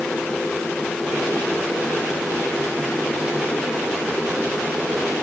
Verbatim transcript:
(no speech)